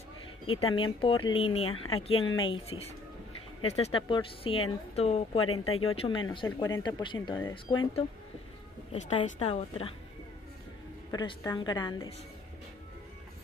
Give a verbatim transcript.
y también por línea aquí en Macy's. Esta está por ciento cuarenta y ocho menos el cuarenta por ciento de descuento. Está esta otra, pero están grandes.